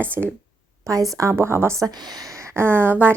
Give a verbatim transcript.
əsl payız abu havası var